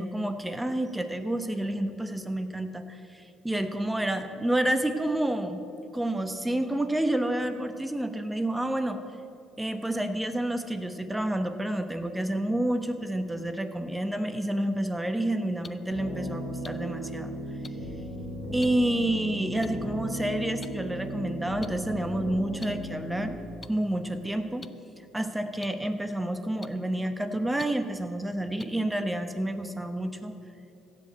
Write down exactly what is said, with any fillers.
como que, ay, ¿qué te gusta? Y yo le dije, no, pues esto me encanta. Y él como era, no era así como, como sí, como que, ay, yo lo voy a ver por ti, sino que él me dijo, ah, bueno, eh, pues hay días en los que yo estoy trabajando, pero no tengo que hacer mucho, pues entonces recomiéndame. Y se los empezó a ver y genuinamente le empezó a gustar demasiado. Y, y así como series, yo le recomendaba, entonces teníamos mucho de qué hablar, como mucho tiempo. Hasta que empezamos como, él venía acá a Tuluá y empezamos a salir y en realidad sí me gustaba mucho